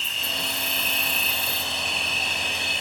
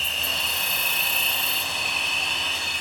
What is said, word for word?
(no speech)